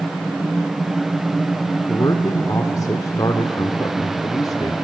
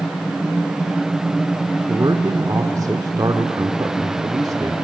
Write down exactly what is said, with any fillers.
The work of the officer started from Putney to Eastleigh.